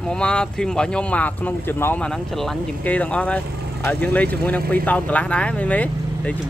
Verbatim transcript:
mà phim bỏ nhôm mà không chừng nó mà đang chừng lạnh chừng kia đằng ó đấy ở dương ly chừng muốn đang phi tao từ lá đá mấy mấy để chừng